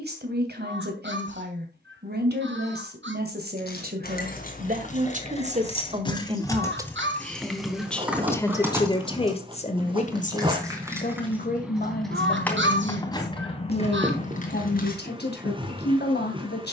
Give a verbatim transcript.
These three kinds of empire rendered less necessary to her that which consists only in art, and which, attentive to their tastes and their weaknesses, govern great minds by little means. Nay, Ellen detected her picking the lock of a